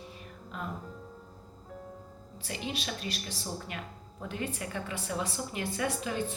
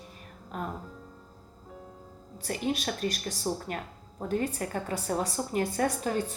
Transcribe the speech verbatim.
Це інша трішки сукня. Подивіться, яка красива сукня. І це сто відсотків